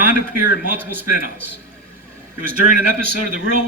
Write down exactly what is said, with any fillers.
Bond appeared in multiple spin-offs. It was during an episode of The Real